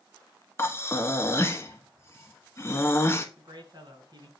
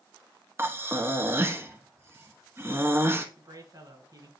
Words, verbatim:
Uh, uh.